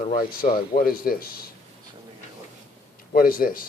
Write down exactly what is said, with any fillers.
The right side. What is this? What is this?